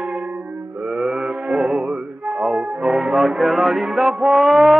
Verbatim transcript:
Después, ao som daquela linda voz,